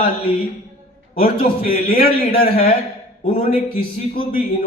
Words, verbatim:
और जो failure leader है उन्होंने किसी को भी